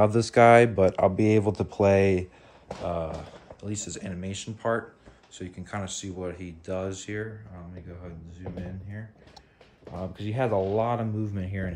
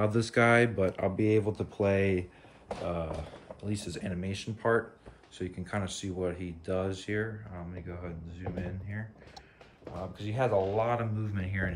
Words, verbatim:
of this guy, but I'll be able to play uh, at least his animation part, so you can kind of see what he does here. Um, let me go ahead and zoom in here, because uh, he has a lot of movement here.